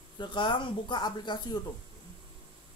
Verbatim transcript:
Sekarang buka aplikasi YouTube.